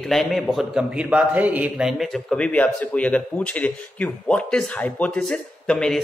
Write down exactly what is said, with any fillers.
एक लाइन में बहुत गंभीर बात है। एक लाइन में जब कभी भी आपसे कोई अगर पूछ ले कि व्हाट इज हाइपोथेसिस, तो मेरे